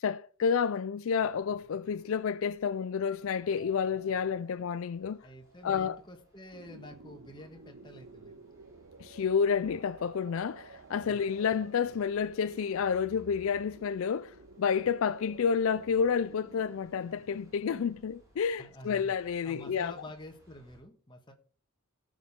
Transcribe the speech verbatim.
చక్కగా మంచిగా ఒక ఫ్ ఫ్రిడ్జ్‌లో పెట్టేస్తా ముందు రోజు నైటే ఇవాళ చేయాలంటే మార్నింగు. అయితే మీ ఆహ్ ఇంటికొస్తే నాకు బిర్యానీ పెట్టాలయితే మీరు. ష్యూర్ అండి. తప్పకుండా. అసలు ఇల్లంతా స్మెల్లొచ్చేసి, ఆ రోజు బిర్యానీ స్మెల్లు బయట పక్కింటి వాళ్ళకి గూడా ఎళ్ళిపోతదనమాట. అంత టెంప్టింగ్‌గా ఉంటది ఆ స్మెల్ అనేది. మసాలా యాహ్! బాగేస్తారా మీరు? మసా